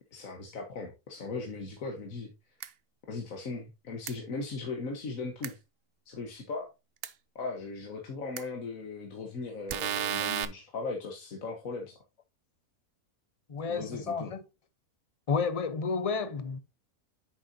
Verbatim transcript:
C'est un risque à prendre. Parce qu'en vrai, je me dis quoi? Je me dis, vas-y, de toute façon, même si je, même si je, même si je donne tout, ça ne réussit pas, voilà, je- j'aurai toujours un moyen de, de revenir euh, dans le monde du travail. Tu vois, c'est pas un problème, ça. Ouais, c'est Creuser, ça c'est en tout. fait. Ouais, ouais, ouais, ouais,